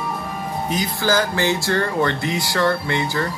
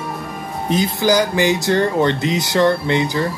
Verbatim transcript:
E flat major or D sharp major.